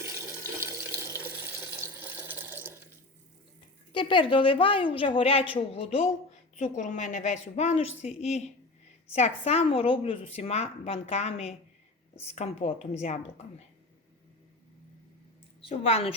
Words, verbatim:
Тепер доливаю вже гарячу воду, цукор у мене весь у баночці і так само роблю з усіма банками з компотом, з яблуками. Всю баночку